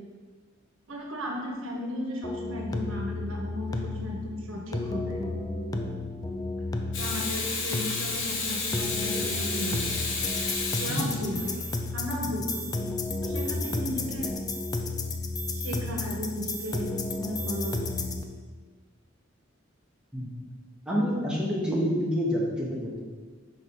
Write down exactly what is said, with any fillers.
মনে করো আমাদের ফ্যামিলিও যে সবসময় একদম বা আমাদের বাবা-মাও সবসময় একদম সঠিক হবে। বা আমাদের এই জিনিসটাও সবসময় সঠিক হবে এমন না। ওরাও ভুল করে। আমরাও ভুল করি। তো সেখান থেকে নিজেকে শেখার আগে নিজেকে মনে করো হুম। আমি আসলে যেই দিকে যা যেতে চাচ্ছি